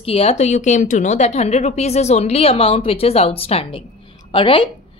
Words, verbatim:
किया तो you came to know that one hundred rupees is only amount which is outstanding. Alright.